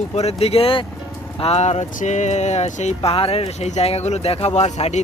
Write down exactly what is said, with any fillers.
উপরের দিকে আর হচ্ছে সেই পাহাড়ের সেই জায়গাগুলো দেখাবো আর সাইডে